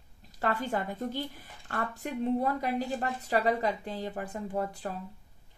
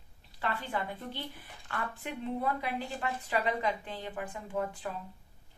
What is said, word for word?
काफी ज्यादा, क्योंकि आपसे मूव ऑन करने के बाद स्ट्रगल करते हैं ये पर्सन बहुत स्ट्रांग।